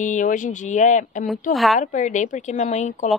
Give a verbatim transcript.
E hoje em dia é, é muito raro perder, porque minha mãe coloca